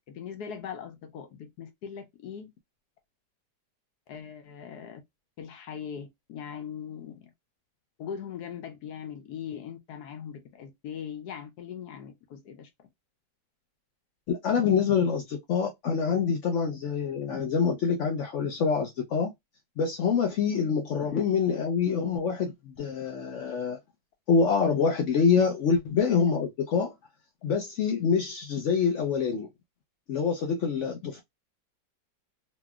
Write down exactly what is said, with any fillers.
بالنسبة لك بقى الأصدقاء بتمثل لك إيه آه في الحياة يعني؟ وجودهم جنبك بيعمل إيه؟ أنت معاهم بتبقى إزاي؟ يعني كلمني عن الجزء ده شوية. انا بالنسبه للاصدقاء، انا عندي طبعا زي يعني زي ما قلت لك عندي حوالي سبع اصدقاء. بس هما في المقربين مني قوي، هما واحد آه، هو اقرب واحد ليا، والباقي هم اصدقاء بس مش زي الاولاني اللي هو صديق الطفوله.